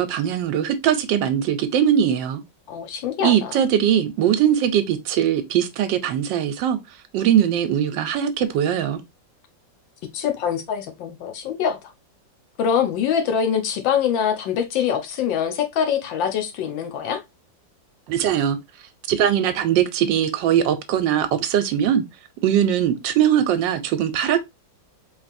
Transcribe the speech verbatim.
방향으로 흩어지게 만들기 때문이에요. 어, 이 신기하다. 입자들이 모든 색의 빛을 비슷하게 반사해서 우리 눈에 우유가 하얗게 보여요. 빛을 반사해서 그런 거야? 신기하다. 그럼 우유에 들어있는 지방이나 단백질이 없으면 색깔이 달라질 수도 있는 거야? 맞아요. 지방이나 단백질이 거의 없거나 없어지면 우유는 투명하거나 조금 파랗